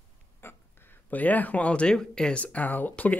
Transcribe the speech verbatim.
But yeah, what I'll do is I'll plug it